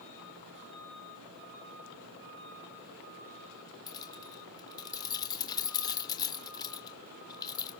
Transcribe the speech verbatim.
(no speech)